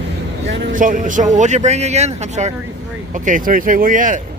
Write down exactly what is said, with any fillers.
So, so what'd you bring again? I'm sorry. thirty-three. Okay, thirty-three. Where you at?